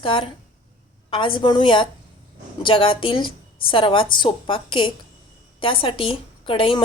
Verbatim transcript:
नमस्कार. आज बनवूयात जगातील सर्वात सोपा केक. त्यासाठी कढई